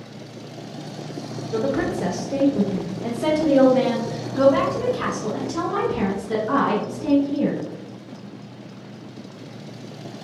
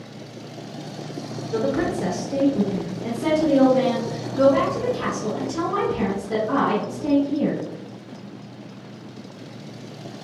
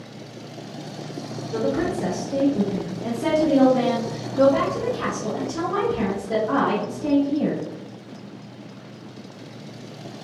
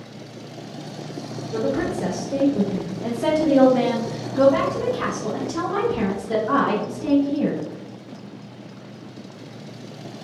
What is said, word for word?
The little princess stayed with him and said to the old man, "Go back to the castle and tell my parents that I stay here."